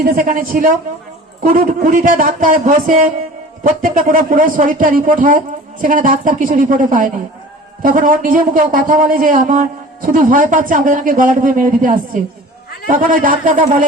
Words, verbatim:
সেখানে ছিল কুড়ি কুড়িটা ডাক্তার বসে প্রত্যেকটা করে পুরো শরীরটা রিপোর্ট হয়, সেখানে ডাক্তার কিছু রিপোর্টে পায়নি। তখন ওর নিজের মুখে কথা বলে যে আমার শুধু ভয় পাচ্ছে, আমাকে গলা টিপে মেরে দিতে আসছে। তখন ওই ডাক্তারটা বলে